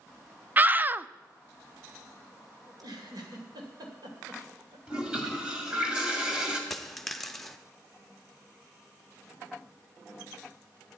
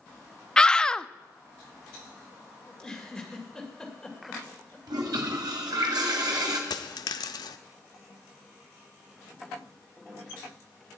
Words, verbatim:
Ah!